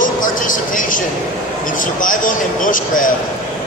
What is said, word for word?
Participation in survival and bushcraft